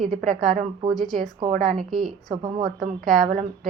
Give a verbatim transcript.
విధి ప్రకారం పూజ చేసుకోవడానికి శుభముహూర్తం కేవలం